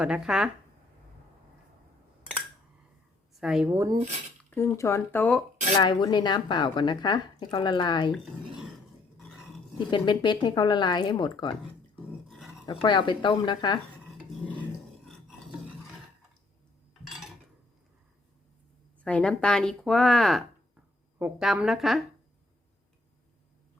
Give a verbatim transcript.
ก่อนนะคะใส่วุ้นครึ่งช้อนโต๊ะละลายวุ้นในน้ำเปล่าก่อนนะคะให้เขาละลายที่เป็นเม็ดๆให้เขาละลายให้หมดก่อนแล้วค่อยเอาไปต้มนะคะใส่น้ำตาลอีกว่าหกกรัมนะคะ